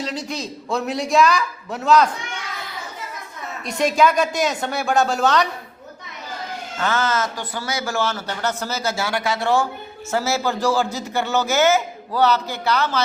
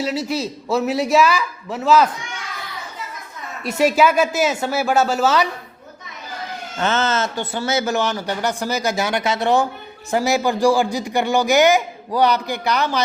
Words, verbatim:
मिलनी थी और मिल गया वनवास। इसे क्या कहते हैं? समय बड़ा बलवान। हाँ, तो समय बलवान होता है बेटा। समय का ध्यान रखा करो। समय पर जो अर्जित कर लोगे वो आपके काम